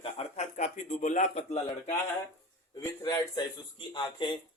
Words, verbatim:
अर्थात काफी दुबला पतला लड़का है। विथ रेड सेस, उसकी आंखें